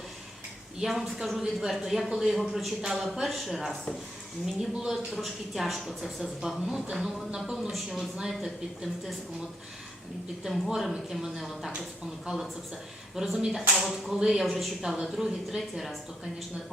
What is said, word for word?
Я вам скажу відверто, я коли його прочитала перший раз, мені було трошки тяжко це все збагнути, ну, напевно, ще, от, знаєте, під тим тиском, от, під тим горем, яке мене отак от спонукало це все. Ви розумієте, а от коли я вже читала другий, третій раз, то, звісно,